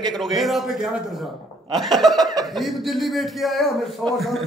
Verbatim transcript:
क्या करोगे? मेरा पे क्या है दर्जा दिल्ली बैठ के आया, मैं सौ साल